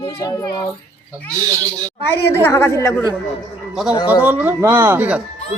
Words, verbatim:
বাইরে হাঁকা চিল্লা করো কথা কথা বলবো না ঠিক আছে।